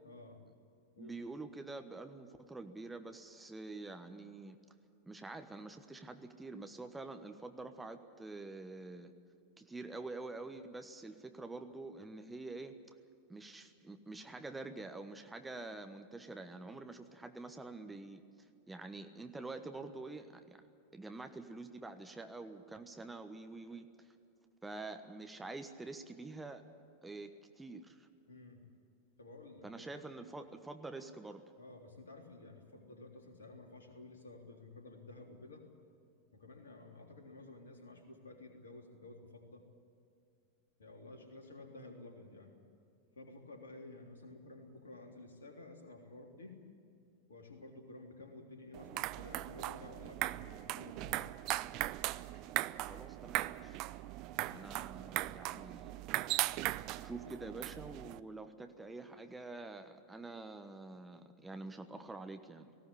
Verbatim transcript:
بيقولوا كده بقالهم فترة كبيرة، بس يعني مش عارف، انا ما شفتش حد كتير، بس هو فعلا الفضة رفعت آه، كتير قوي قوي قوي. بس الفكرة برضو ان هي ايه، مش مش حاجة دارجة او مش حاجة منتشرة. يعني عمري ما شفت حد مثلا بي يعني انت الوقت برضو ايه، يعني جمعت الفلوس دي بعد شقة وكام سنة وي وي وي فمش عايز تريسك بيها آه، كتير. طب اقول فانا يعني. شايف ان الف- الفضة ريسك برضو. اه بس انت عارف ال- يعني الفضه دلوقتي اصلا سعرها ما رفعش قوي لسه بتقارنها بالذهب وكده. وكمان اعتقد ان معظم الناس معاش فلوس بقى تيجي تتجوز تتجوز بفضه. يا والله شكلها شبه الدهب الابيض يعني. فبفكر بقى ايه يعني مثلا ممكن بكره انزل الساجه اسال على الحوارات دي واشوف برضو الجرام بكام والدنيا ايه وكده ولو كده اكلمك وننزل نظبط الدنيا. خلاص تمام ماشي. انا يعني شوف كده يا باشا، ولو احتجت اي حاجة انا يعني مش هتأخر عليك يعني.